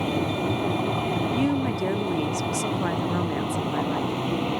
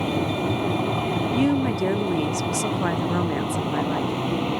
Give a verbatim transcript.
You, my dear Louise, will supply the romance of my life.